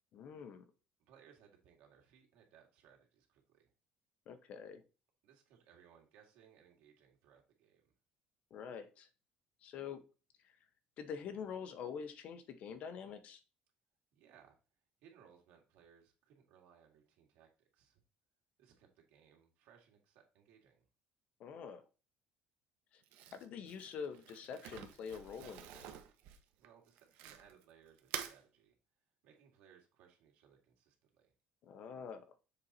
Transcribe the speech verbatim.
Hmm. Players had to think on their feet and adapt strategies quickly. Okay. This kept everyone guessing and engaging throughout the game. Right. So, did the hidden roles always change the game dynamics? Yeah, hidden roles meant players couldn't rely on routine tactics. This kept the game fresh and exci- engaging. Oh. How did the use of deception play a role in the game? Well, deception added layers of strategy, making players question each other consistently. Oh.